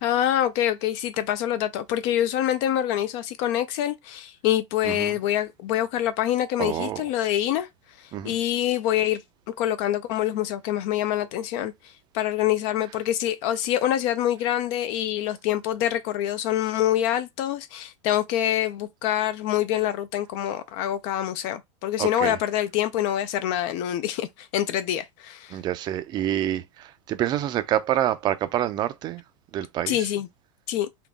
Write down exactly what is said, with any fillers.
Ah, ok, ok, sí, te paso los datos, porque yo usualmente me organizo así con Excel y pues Ujú. voy a, voy a buscar la página que me dijiste, Oh, lo de I N A, ujú. y voy a ir colocando como los museos que más me llaman la atención para organizarme, porque si, o si es una ciudad muy grande y los tiempos de recorrido son muy altos, tengo que buscar muy bien la ruta en cómo hago cada museo, porque si no Ok, voy a perder el tiempo y no voy a hacer nada en un día, en tres días. ya sé. ¿Y te piensas acercar para, para acá, para el norte del Sí, país? sí, sí.